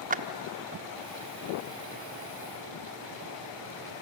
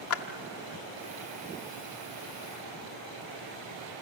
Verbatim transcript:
(no speech)